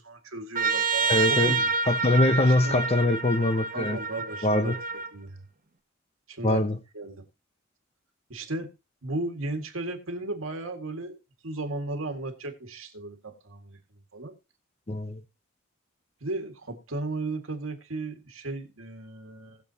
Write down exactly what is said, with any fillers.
sonra çözüyorlar falan. Evet evet. Kaptan Amerika nasıl Kaptan Amerika olduğunu anlatıyor. Yani. Vardı. Şimdi Vardı. İşte bu yeni çıkacak filmde bayağı böyle bütün zamanları anlatacakmış işte böyle Kaptan Amerika'nın falan. Hmm. Bir de Kaptan Amerika'daki şey ee,